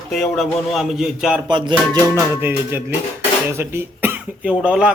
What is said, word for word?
तर एवढा बनवू आम्ही जे चार पाच जण जेवणार होते त्याच्यातले त्यासाठी एवढा लाग